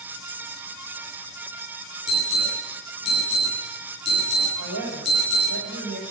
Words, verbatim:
However, let me make